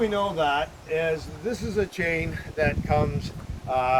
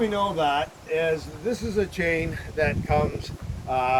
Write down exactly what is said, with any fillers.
We know that as this is a chain that comes uh,